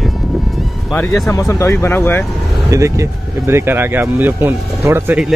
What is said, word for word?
बारिश जैसा मौसम तो अभी बना हुआ है। ये देखिए ये ब्रेकर आ गया, मुझे फोन थोड़ा सा